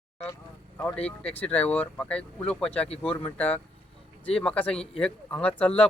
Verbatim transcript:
हांव एक taxi driver. म्हाका एक उलोवपाचें की गव्हर्मेंटाक जे म्हाका सांग हे हांगा चल्ला